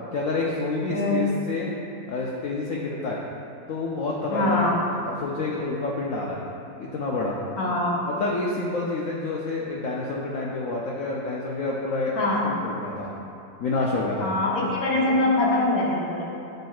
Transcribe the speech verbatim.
कि अगर एक कोई भी स्पेस हम्म। से अ, तेजी से गिरता है तो वो बहुत तबाही हाँ। मचाता है। अब सोचो एक उल्का पिंड आ रहा है इतना बड़ा। हाँ। मतलब ये सिंपल चीज है जो से डायनासोर के टाइम पे हुआ था कि डायनासोर का पूरा हाँ। एक्सटिंक्ट हो गया था, विनाश हो गया था। हाँ, इसी वजह से तो खत्म हुए थे सारे।